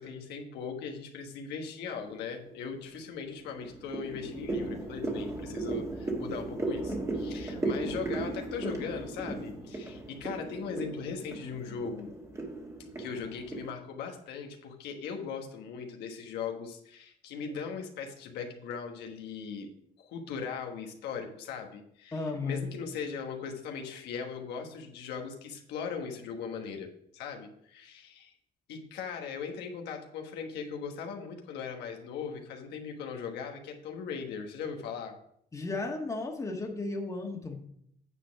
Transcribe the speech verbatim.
A gente tem pouco e a gente precisa investir em algo, né? Eu dificilmente, ultimamente, estou investindo em livro. Eu falei também que preciso mudar um pouco isso. Mas jogar, até que estou jogando, sabe? E, cara, tem um exemplo recente de um jogo que eu joguei que me marcou bastante, porque eu gosto muito desses jogos que me dão uma espécie de background ali cultural e histórico, sabe? Ah, Mesmo que não seja uma coisa totalmente fiel, eu gosto de jogos que exploram isso de alguma maneira, sabe? E, cara, eu entrei em contato com uma franquia que eu gostava muito quando eu era mais novo e que faz um tempinho que eu não jogava, que é Tomb Raider. Você já ouviu falar? Já, nossa, eu já joguei, eu amo.